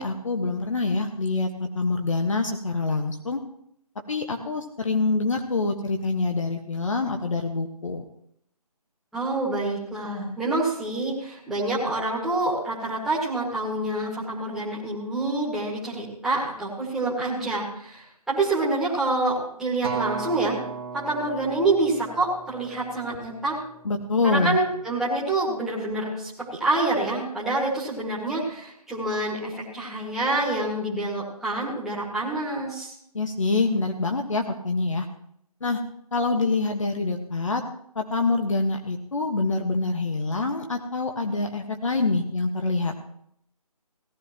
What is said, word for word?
Aku belum pernah ya lihat Fata Morgana secara langsung, tapi aku sering dengar tuh ceritanya dari film atau dari buku. Oh, baiklah. Memang sih, banyak orang tuh rata-rata cuma taunya Fata Morgana ini dari cerita ataupun film aja. Tapi sebenarnya kalau dilihat langsung ya, Fata Morgana ini bisa kok terlihat sangat nyata. Karena kan Betul. gambarnya tuh bener-bener seperti air ya, padahal itu sebenarnya cuman efek cahaya yang dibelokkan udara panas. Ya sih, menarik banget ya faktanya ya. Nah, kalau dilihat dari dekat, Fata Morgana itu benar-benar hilang atau ada efek lain nih yang terlihat?